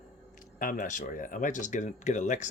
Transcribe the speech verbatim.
I'm not sure yet. I might just get a, get a Lexus.